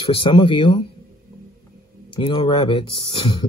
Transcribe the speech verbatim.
For some of you, you know rabbits.